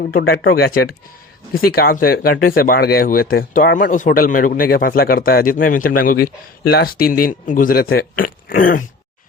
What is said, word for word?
तो doctor gadget किसी काम से कंट्री से बाहर गए हुए थे, तो आर्मंड उस होटल में रुकने का फैसला करता है जिसमें विंसेंट वैन गॉग की लास्ट तीन दिन गुजरे थे।